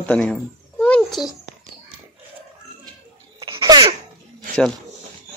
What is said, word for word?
पता नहीं हम चल